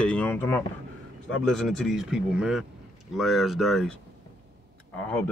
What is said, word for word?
Hey, you know, come on. Stop listening to these people, man. Last days. I hope that